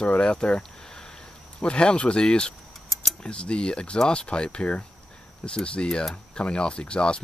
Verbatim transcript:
throw it out there. What happens with these is the exhaust pipe here. This is the uh, coming off the exhaust